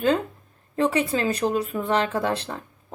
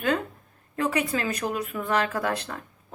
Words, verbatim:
yok etmemiş olursunuz arkadaşlar.